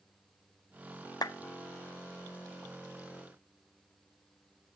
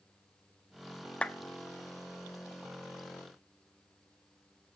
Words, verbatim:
(no speech)